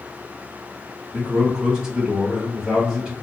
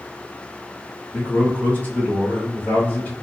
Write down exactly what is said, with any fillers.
They grow close to the door, and without hesitation